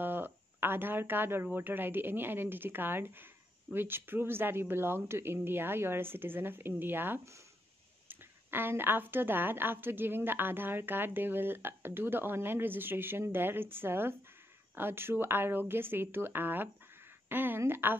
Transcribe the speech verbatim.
uh, Aadhaar card or voter I D, any identity card which proves that you belong to India, you are a citizen of India. And after that, after giving the Aadhaar card, they will do the online registration there itself uh, through Arogya Setu app. And after